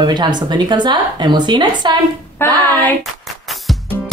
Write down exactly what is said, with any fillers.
every time something new comes out, and we'll see you next time. Bye! Bye.